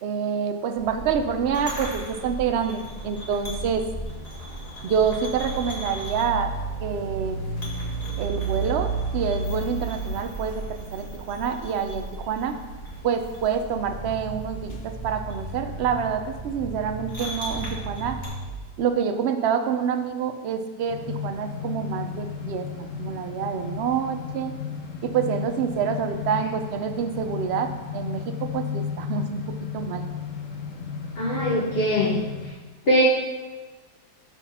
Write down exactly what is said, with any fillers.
Eh, pues en Baja California pues es bastante grande, entonces yo sí te recomendaría que el vuelo, si es vuelo internacional, puedes aterrizar en Tijuana y ahí en Tijuana pues puedes tomarte unos días para conocer. La verdad es que sinceramente no, en Tijuana, lo que yo comentaba con un amigo es que Tijuana es como más de fiesta, como la vida de noche. Y pues siendo sinceros, ahorita en cuestiones de inseguridad, en México pues sí estamos un poquito mal. Ay, ok. Te